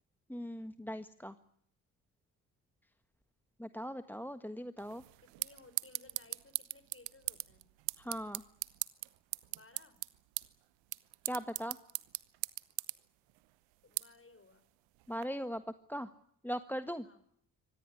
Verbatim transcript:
हम्म dice का बताओ बताओ जल्दी बताओ। कितनी होती है, मतलब डाइस में कितने फेसेस होते हैं? हाँ बारह। क्या पता। बारह ही होगा। बारह ही होगा पक्का? लॉक कर दूं? हाँ।